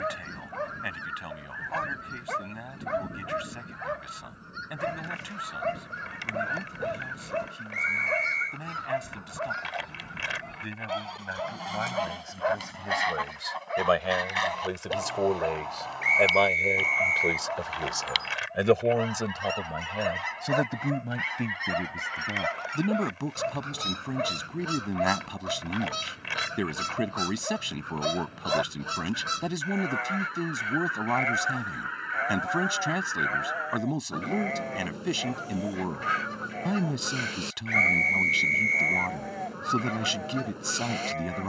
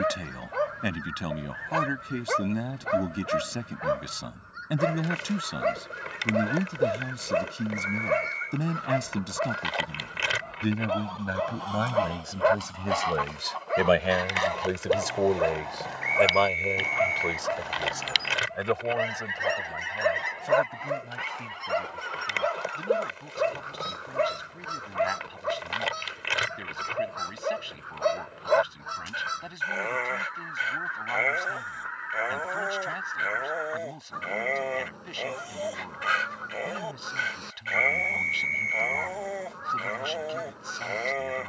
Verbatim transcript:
tail. And if you tell me a harder case than that, you will get your second youngest son. And then you'll have two sons. When they went to the house of the king's miller, the man asked them to stop there for the night. Then I went and I put my legs in place of his legs, and my hands in place of his forelegs, and my head in place of his head, and the horns on top of my head, so that the brute might think that it was the dog. The number of books published in French is greater than that published in English. There is a critical reception for a work published in French. That is one of the few things worth a writer's having. And the French translators are the most alert and efficient in the world. I myself was telling him how he should heat the water, so that I should give it salt to the other